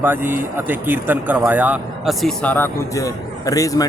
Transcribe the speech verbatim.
ਬਾਜੀ ਅਤੇ ਕੀਰਤਨ ਕਰਵਾਇਆ। ਅਸੀਂ ਸਾਰਾ ਕੁਝ ਅਰੇਂਜਮੈਂਟ